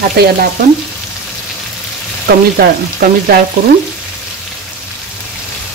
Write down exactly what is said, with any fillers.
आता याला आपण कमी जाळ कमी जाळ करून